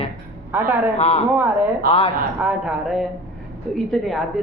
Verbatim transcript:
आठ आ रहे हैं, नौ आ रहे हैं, आठ आठ आ रहे हैं, तो इतने आते